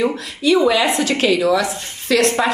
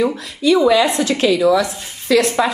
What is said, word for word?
E o Essa de Queiroz fez parte